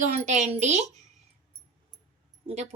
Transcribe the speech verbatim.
ఉంటాయండి. ఇంకా